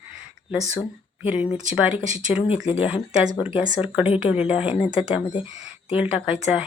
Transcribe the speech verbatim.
लसूण, हिरवी मिरची बारीक अशी चिरून घेतलेली आहे. त्याचबरोबर गॅसवर कढई ठेवलेली आहे. नंतर त्यामध्ये तेल टाकायचं आहे.